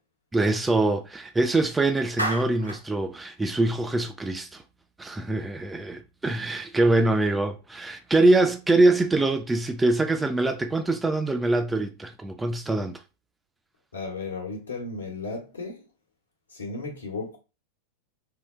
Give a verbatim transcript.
Eso, eso es fe en el Señor y nuestro y su Hijo Jesucristo. Qué bueno, amigo. ¿Qué harías, qué harías si te lo, si te sacas el melate? ¿Cuánto está dando el melate ahorita? ¿Cómo cuánto está dando? A ver, ahorita el melate, si no me equivoco,